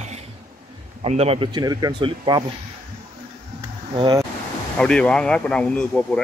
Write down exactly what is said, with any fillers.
அந்த மாதிரி பிரச்சனை இருக்கான்னு சொல்லி பார்ப்போம். அப்படியே வாங்க, இப்போ நான் முன்னுக்கு போக போகிறேன்.